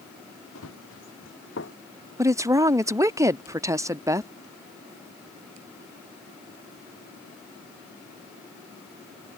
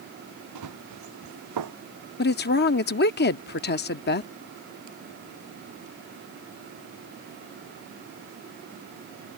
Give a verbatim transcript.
But it's wrong, it's wicked, protested Beth.